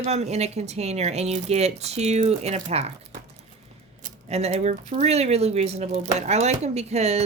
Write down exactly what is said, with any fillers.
them in a container and you get two in a pack. And they were really, really reasonable, but I like them because